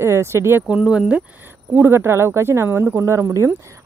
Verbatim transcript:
செடியாக கொண்டு வந்து கூடு கட்டுற அளவுக்காச்சும் நம்ம வந்து கொண்டு வர முடியும்.